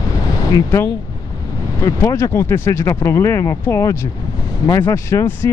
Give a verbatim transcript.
Então, pode acontecer de dar problema? Pode, mas a chance